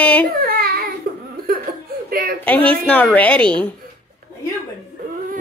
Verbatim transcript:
And he's not ready.